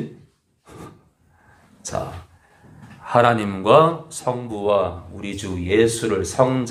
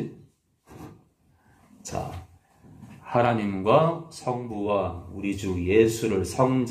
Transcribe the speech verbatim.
자, 하나님과 성부와 우리 주 예수를 성자